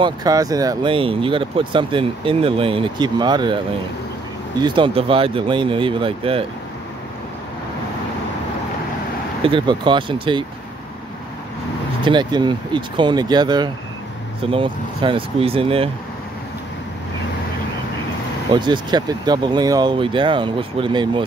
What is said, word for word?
want cars in that lane, you got to put something in the lane to keep them out of that lane. You just don't divide the lane and leave it like that. You're gonna put caution tape connecting each cone together so no one can kind of squeeze in there. Or just kept it double lane all the way down, which would have made more